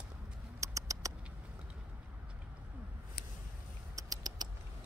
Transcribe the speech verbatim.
(no speech)